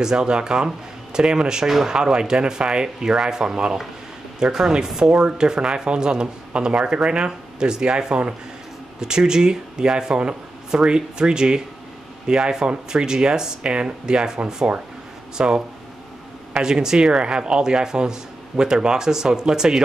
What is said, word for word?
Gazelle dot com. Today I'm going to show you how to identify your iPhone model. There are currently four different iPhones on the on the market right now. There's the iPhone, the two G, the iPhone three, 3G, the iPhone three G S, and the iPhone four. So as you can see here, I have all the iPhones with their boxes. So let's say you don't